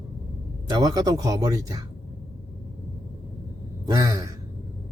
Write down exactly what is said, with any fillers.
แต่ว่าก็ต้องขอบริจาคอ่า